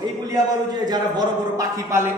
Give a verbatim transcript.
এইগুলি আবার ওই যে যারা বড় বড় পাখি পালে